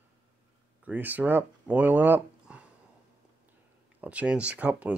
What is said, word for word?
Grease her up, oil it up. I'll change the couplers